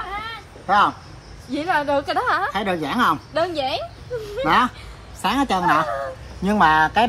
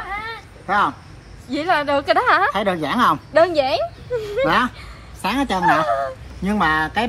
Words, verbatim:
Phải không? Vậy là được rồi đó hả? Thấy đơn giản không? Đơn giản. Đó, sáng hết trơn nè. Nhưng mà cái